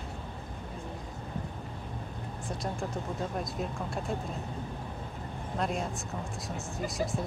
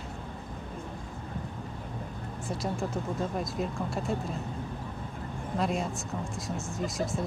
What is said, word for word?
zaczęto tu budować wielką katedrę mariacką w tysiąc dwieście czterdziestym